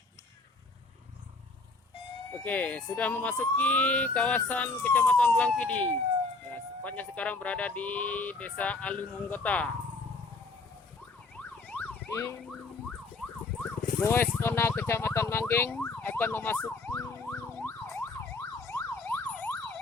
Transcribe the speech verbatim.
Oke, sudah memasuki kawasan Kecamatan Blangkidi. Ya, tepatnya sekarang berada di Desa Alumonggota. Tim Goes Ona Kecamatan Manggeng akan memasuki